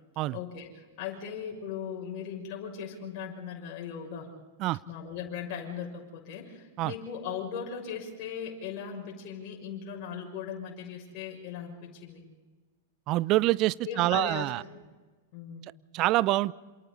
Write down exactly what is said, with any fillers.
అవును. ఓకే. అయితే ఇప్పుడు మీరు ఇంట్లో గూడా చేసుకుంటా అంటున్నారు గదా! యోగా. ఆ! మామూలుగా ఎప్పుడైనా టైం దొరకకపోతే, అవును. మీకు ఔట్‌డోర్‌లో చేస్తే ఎలా అనిపిచ్చింది? ఇంట్లో నాలుగు గోడల మధ్య చేస్తే ఎలా అనిపిచ్చింది? ఔట్‌డోర్‌లో చేస్తే చాలా, ఏం మారాల్సి హ్మ్. చ చాలా బావుంటుంది.